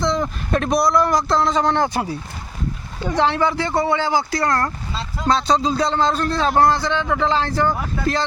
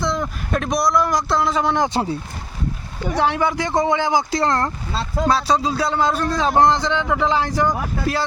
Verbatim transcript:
ଭକ୍ତ ଏଠି ବୋଲ ଭକ୍ତଗଣ ସେମାନେ ଅଛନ୍ତି ଜାଣିପାରୁଥିବେ କୋଉ ଭଳିଆ ଭକ୍ତିଗଣ ମାଛ ଦୁଲଦାଲ ମାରୁଛନ୍ତି ଶ୍ରାବଣ ମାସରେ ଟୋଟାଲ ଆଇଁଷ ପିଆଜ